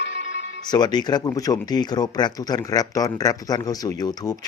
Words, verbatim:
สวัสดีครับคุณผู้ชมที่เคารพรักทุกท่านครับต้อนรับทุกท่านเข้าสู่ YouTube